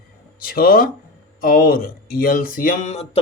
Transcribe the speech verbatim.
छ और एलसीएम